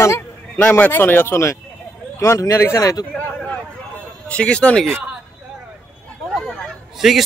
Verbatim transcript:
নাই মই চোৱা নাই ইয়াত চোৱা নাই কিমান ধুনীয়া দেখিছা নাই এইটো শ্ৰীকৃষ্ণ নেকি শ্ৰীকৃষ্ণ